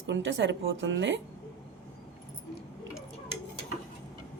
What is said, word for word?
వేసుకుంటే సరిపోతుంది.